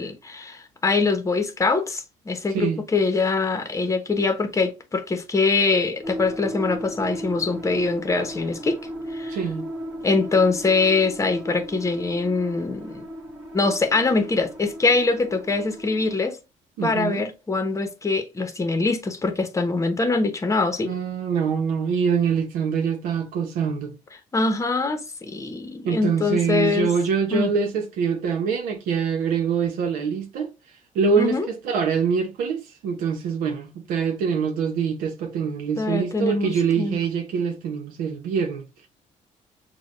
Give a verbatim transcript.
hay los Boy Scouts, ese grupo Sí, que ella, ella quería porque, hay- porque es que, ¿te acuerdas que la semana pasada hicimos un pedido en Creaciones Kick? sí. Entonces, ahí para que lleguen, no sé, ah, no, mentiras, es que ahí lo que toca es escribirles para Ujú. ver cuándo es que los tienen listos, porque hasta el momento no han dicho nada, ¿sí? Mm, no, no, y doña Alexandra ya estaba acosando. Ajá, sí, Entonces yo, entonces, yo, yo mm, les escribo también, aquí agrego eso a la lista. Lo bueno es que ujú, hasta ahora es miércoles, entonces bueno, todavía tenemos dos días para tenerle eso todavía listo, porque yo tenemos le dije a tiempo. ella que las tenemos el viernes.